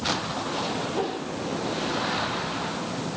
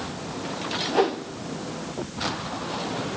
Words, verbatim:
(no speech)